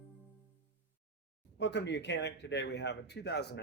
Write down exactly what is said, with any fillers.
Welcome to Ucanic. Today we have a two thousand